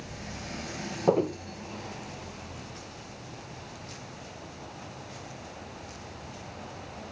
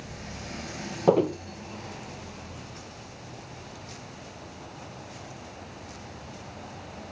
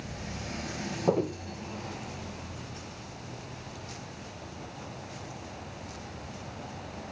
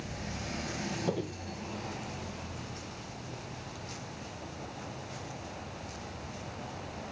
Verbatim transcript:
(no speech)